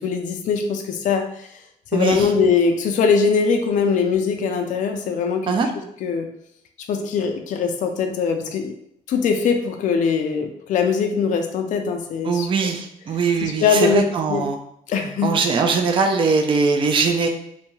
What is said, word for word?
tous les Disney, je pense que ça, c'est vraiment Oui. des que ce soit les génériques ou même les musiques à l'intérieur, c'est vraiment quelque Hein, hein. chose que je pense qui r qui reste en tête, heu, parce que tout est fait pour que les que la musique nous reste en tête, hein, c'est su Oui, oui, c'est oui, oui. super C'est bien vrai réussi. qu'en en gé en général, les les les génériques